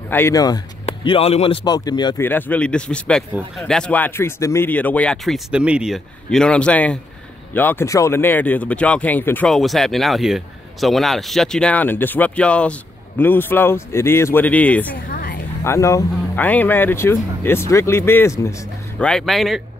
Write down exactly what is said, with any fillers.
How you doing? You the only one that spoke to me up here. That's really disrespectful. That's why I treat the media the way I treat the media. You know what I'm saying? Y'all control the narrative, but y'all can't control what's happening out here. So when I shut you down and disrupt y'all's news flows, it is what it is. Say hi. I know. I ain't mad at you. It's strictly business. Right, Maynard?